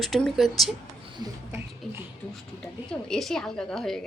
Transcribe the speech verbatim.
দুষ্টুমি করছে, এই দুষ্টুটা দেখো এসে আলগা হয়ে গেছে।